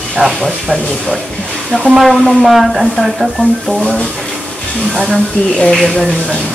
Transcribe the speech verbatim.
Tapos, palikot. Naku, marunong mag-antarta contour. Parang T L, gano'n-gano'n.